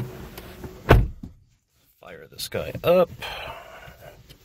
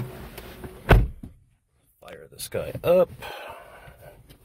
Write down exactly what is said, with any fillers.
Fire this guy up.